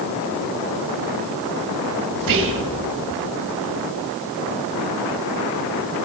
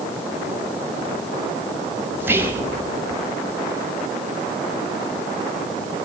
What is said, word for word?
V.